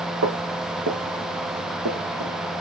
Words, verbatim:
(no speech)